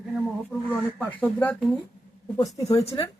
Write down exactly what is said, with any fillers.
এখানে মহাপ্রভুর অনেক পার্শ্বদরা তিনি উপস্থিত হয়েছিলেন।